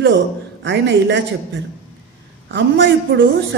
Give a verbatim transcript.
లో ఆయన ఇలా చెప్పారు, అమ్మ ఇప్పుడు